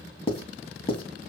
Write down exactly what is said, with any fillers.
(no speech)